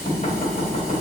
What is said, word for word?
(no speech)